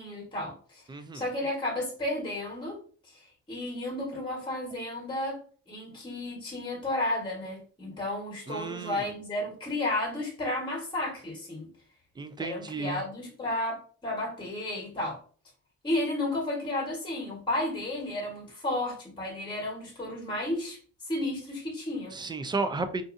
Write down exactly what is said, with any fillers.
e tal. Uhum. Só que ele acaba se perdendo e indo para uma fazenda em que tinha tourada, né? Então os touros lá Hum, eles eram criados para massacre, assim. Eram entendi. criados para para bater e tal. E ele nunca foi criado assim. O pai dele era muito forte, o pai dele era um dos touros mais sinistros que tinha. Sim, só rapidinho.